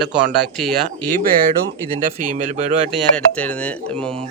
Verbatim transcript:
Contact ചെയ്യുക. ഈ ബേഡും ഇതിൻ്റെ ഫീമെയിൽ ബേഡുമായിട്ട് ഞാൻ എടുത്തിരുന്ന മുമ്പ്